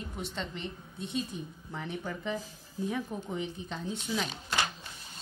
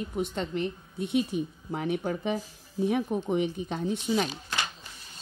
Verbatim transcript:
पुस्तक में लिखी थी। माँ ने पढ़कर नेहा को कोयल की कहानी सुनाई।